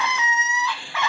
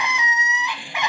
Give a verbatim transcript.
(no speech)